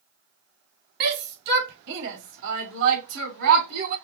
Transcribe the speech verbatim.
Mister Penis, I'd like to wrap you in